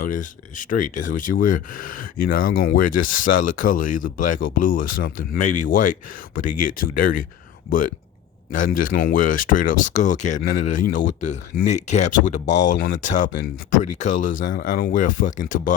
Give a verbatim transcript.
this straight. That's what you wear. You know, I'm gonna wear just a solid color, either black or blue or something. Maybe white, but they get too dirty. But I'm just gonna wear a straight up skull cap. None of the, you know, with the knit caps with the ball on the top and pretty colors. I, I don't wear a fucking toboggan.